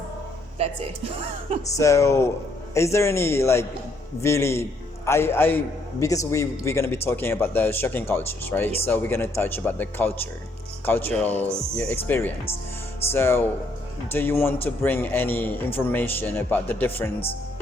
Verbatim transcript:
That's it. So is there any like really I, I because we we're gonna be talking about the shocking cultures, right? Yeah. So we're gonna touch about the culture, cultural yes. experience. So do you want to bring any information about the difference